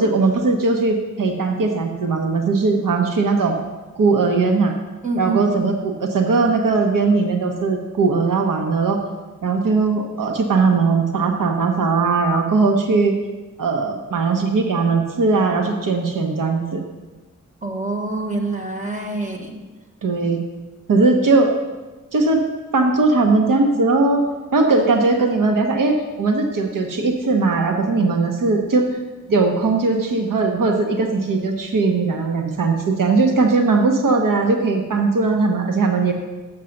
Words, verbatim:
我们不是就去陪当地小孩子嘛，我们是去常去那种孤儿院啊，然后整个孤整个那个院里面都是孤儿要玩的咯，然后就呃去帮他们打扫打扫啊，然后过后去呃买东西去给他们吃啊，然后去捐钱这样子。哦，原来，对，可是就就是帮助他们这样子哦，然后跟感觉跟你们比较像，因为我们是久久去一次嘛，然后可是你们的是就有空就去，或者或者是一个星期就去两两三次这样，就感觉蛮不错的啊，就可以帮助到他们，而且他们也